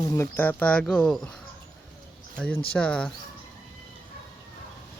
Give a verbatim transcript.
Nagtatago. Ayun siya.